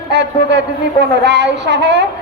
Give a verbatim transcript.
advocate Ripon রায় সহ